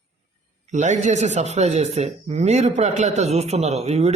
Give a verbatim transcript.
like చేసి subscribe చేస్తే మీరు ఇప్పుడు ఎట్లయితే చూస్తున్నారో ఈ వీడియో